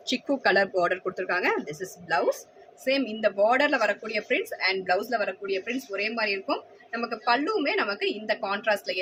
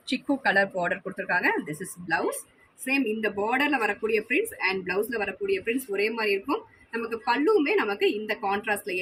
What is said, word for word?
சிக்கு colour border கொடுத்துருக்காங்க. This is blouse. Same இந்த பார்டரில் வரக்கூடிய பிரிண்ட்ஸ் அண்ட் பிளவுஸில் வரக்கூடிய பிரிண்ட்ஸ் ஒரே மாதிரி இருக்கும். நமக்கு பல்லுவுமே நமக்கு இந்த கான்ட்ராஸ்ட்ல